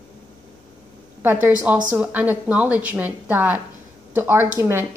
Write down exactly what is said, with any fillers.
But there's also an acknowledgement that the argument